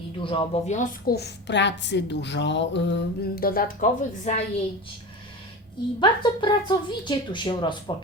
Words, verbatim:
Dużo obowiązków w pracy, dużo y, dodatkowych zajęć i bardzo pracowicie tu się rozpoczyna.